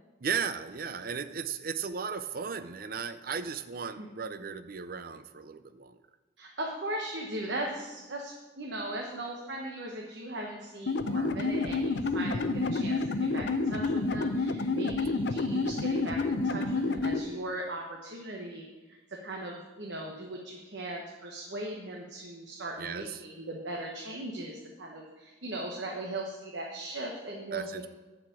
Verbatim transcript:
Yeah, yeah, and it, it's it's a lot of fun, and I I just want Rudiger to be around for a little bit longer. you haven't seen for a minute and you finally get a chance to get back in touch with him. Maybe you use getting back in touch with him as your opportunity to kind of, you know, do what you can to persuade him to start Yes, making the better changes to kind of, you know, so that way he'll see that shift and he'll that's it. see